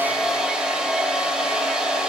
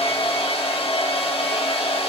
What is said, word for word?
(no speech)